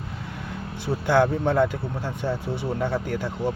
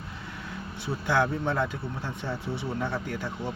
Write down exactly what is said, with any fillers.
สุทธาวิมลาจักขุมทัสสะโสโสนาคติอัตถะโข